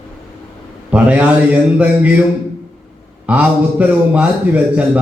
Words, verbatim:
പടയാളി എന്തെങ്കിലും ആ ഉത്തരവ് മാറ്റിവെച്ചാൽ